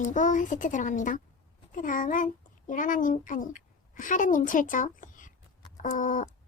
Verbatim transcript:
그리고 세트 들어갑니다. 그 다음은 유라나님, 아니 하르님 출처. 어,